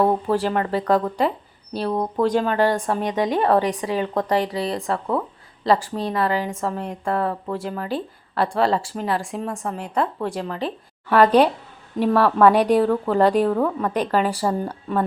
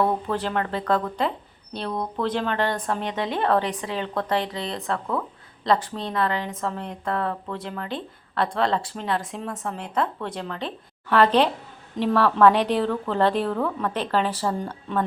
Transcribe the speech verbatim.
ನಾವು ಪೂಜೆ ಮಾಡಬೇಕಾಗುತ್ತೆ. ನೀವು ಪೂಜೆ ಮಾಡೋ ಸಮಯದಲ್ಲಿ ಅವ್ರ ಹೆಸರು ಹೇಳ್ಕೊತಾ ಇದ್ರೆ ಸಾಕು. ಲಕ್ಷ್ಮೀ ನಾರಾಯಣ ಸಮೇತ ಪೂಜೆ ಮಾಡಿ ಅಥವಾ ಲಕ್ಷ್ಮೀ ನರಸಿಂಹ ಸಮೇತ ಪೂಜೆ ಮಾಡಿ. ಹಾಗೆ ನಿಮ್ಮ ಮನೆ ದೇವರು, ಕುಲದೇವರು ಮತ್ತು ಗಣೇಶನ ಮನೆ